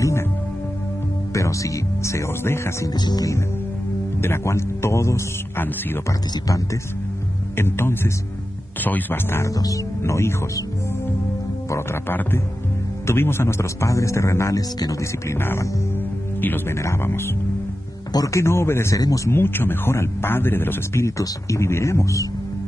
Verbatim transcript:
disciplina. Pero si se os deja sin disciplina, de la cual todos han sido participantes, entonces sois bastardos, no hijos. Por otra parte, tuvimos a nuestros padres terrenales que nos disciplinaban, y los venerábamos. ¿Por qué no obedeceremos mucho mejor al Padre de los Espíritus y viviremos?